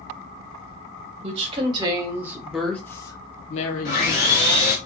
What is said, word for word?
Which contains births, marriages,